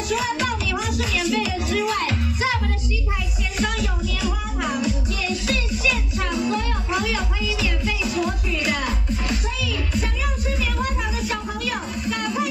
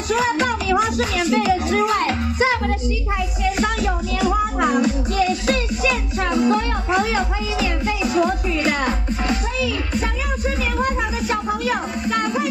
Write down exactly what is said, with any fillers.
除了爆米花是免费的之外，在我们的西台前方有棉花糖，也是现场所有朋友可以免费索取的。所以想要吃棉花糖的小朋友，赶快。